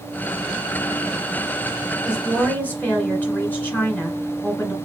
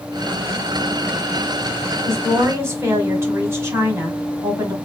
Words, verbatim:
His glorious failure to reach China opened a